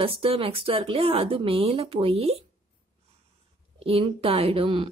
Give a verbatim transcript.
First term extra இருக்கு இல்லையா, அது மேலே போய் இன்ட் ஆகிடும்.